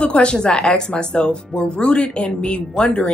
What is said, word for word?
The questions I asked myself were rooted in me wondering